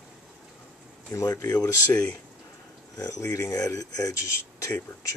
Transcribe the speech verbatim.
you might be able to see that leading ed edge is tapered.